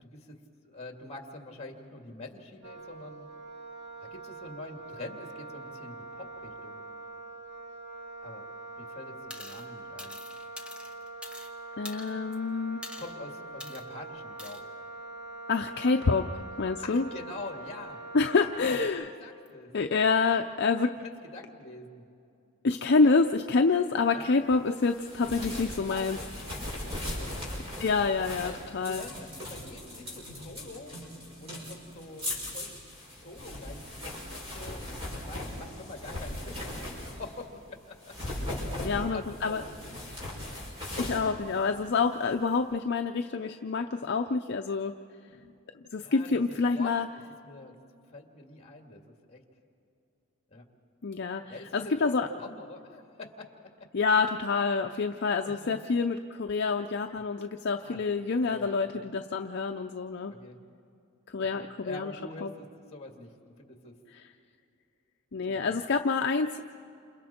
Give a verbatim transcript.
Du bist jetzt äh, du magst dann wahrscheinlich nicht nur die Metal-Schiene, sondern da gibt's ja so 'n neuen Trend, es geht so 'n bisschen in die Pop-Richtung. Aber mir fällt jetzt der Name nicht ein. Ähm. Kommt aus aus'm Japanischen, glaube ich. Ach, K-Pop, meinst du? Genau, ja. Ja, also Du kannst Gedanken lesen. ich kenne es, ich kenne es, aber K-Pop ist jetzt tatsächlich nicht so meins. Ja, ja, ja, total. Ja, hundert Pro aber ich auch, ich auch. Also, es ist auch, äh, überhaupt nicht meine Richtung. Ich mag das auch nicht. Also, es es gibt Ja, hier dieses vielleicht Wort, mal das ist mir das fällt mir nie ein. Das ist echt ja. ja, Ja, ist also, es wieder gibt da so Tradition, oder? ja, total, auf jeden Fall. Also, sehr viel mit Korea und Japan und so gibt's ja auch Ah, viele jüngere ja. Leute, die das dann hören und so, ne? Okay, Korea okay. Ja, und koreanischer du hörst Pop. das so was nicht. Du findest das Ne, also, es gab mal eins